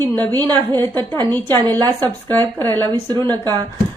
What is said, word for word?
नवीन आहे तर त्यांनी चॅनेलला सबस्क्राईब करायला विसरू नका.